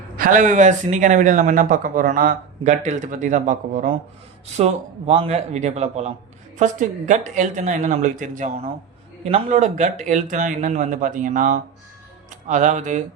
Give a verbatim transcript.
Hello viewers, இன்றைக்கான video நம்ம என்ன பார்க்க போகிறோன்னா கட் ஹெல்த் பற்றி தான் பார்க்க போகிறோம். ஸோ வாங்க வீடியோக்குள்ளே போகலாம். ஃபஸ்ட்டு கட் ஹெல்த்னா என்ன நம்மளுக்கு தெரிஞ்சாகணும். நம்மளோட கட் ஹெல்த்னா என்னென்னு வந்து பார்த்திங்கன்னா, அதாவது